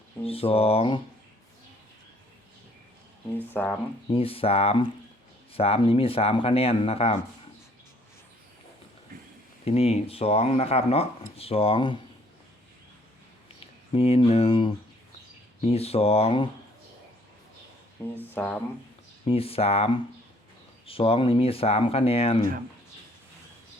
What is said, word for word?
มีสองมีสามมีสามสามนี่มีสามคะแนนนะครับที่นี่สองนะครับเนาะสองมีหนึ่งมีสองมีสามมีสามสองนี่มีสามคะแนน